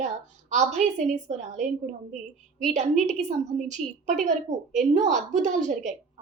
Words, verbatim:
అభయ శనీశ్వర ఆలయం కూడా ఉంది. వీటన్నిటికీ సంబంధించి ఇప్పటి వరకు ఎన్నో అద్భుతాలు జరిగాయి.